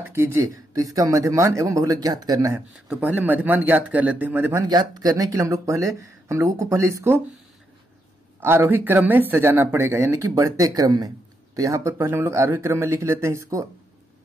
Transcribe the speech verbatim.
कीजिए तो इसका मध्यमान एवं बहुलक ज्ञात करना है। तो पहले मध्यमान ज्ञात कर लेते हैं। मध्यमान ज्ञात करने के लिए हम लोग पहले हम लोगों को पहले इसको आरोही क्रम में सजाना पड़ेगा, यानी कि बढ़ते क्रम में। तो यहाँ पर पहले हम लोग आरोही क्रम में लिख लेते हैं इसको।